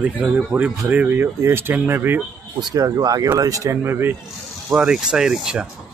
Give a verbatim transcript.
दिख रही है पूरी भरी हुई है। ये स्टैंड में भी, उसके आगे आगे वाला स्टैंड में भी पूरा रिक्शा ही रिक्शा।